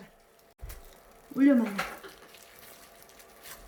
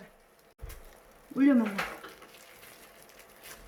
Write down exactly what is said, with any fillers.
올려 먹어.